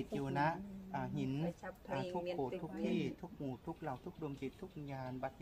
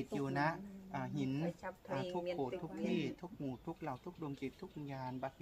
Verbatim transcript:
คิวนะหินทุกโขดทุกที่ทุกหมู่ทุกเหล่าทุกดวงจิตทุกวิญญาณบัด